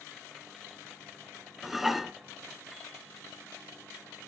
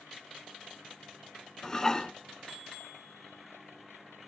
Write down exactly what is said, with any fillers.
(no speech)